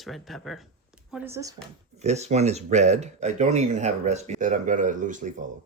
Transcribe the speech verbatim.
It's red pepper. What is this from? This one is red. I don't even have a recipe that I'm going to loosely follow.